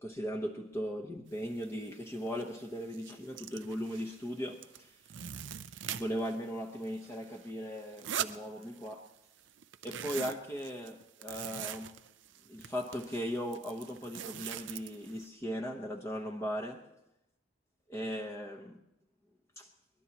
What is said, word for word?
considerando tutto l'impegno di, che ci vuole per studiare medicina, tutto il volume di studio, volevo almeno un attimo iniziare a capire come muovermi qua. E poi anche eh, il fatto che io ho avuto un po' di problemi di, di schiena nella zona lombare, e